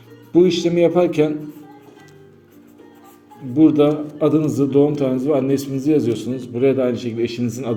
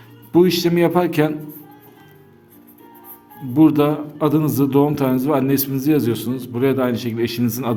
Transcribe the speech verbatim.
Bu işlemi yaparken burada adınızı, doğum tarihinizi ve anne isminizi yazıyorsunuz. Buraya da aynı şekilde eşinizin adını